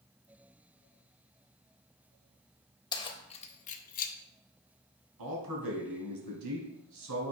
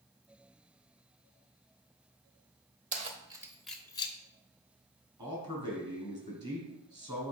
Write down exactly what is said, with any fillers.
All pervading is the deep, solid